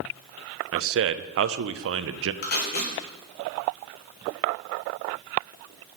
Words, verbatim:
I said, how shall we find a gen-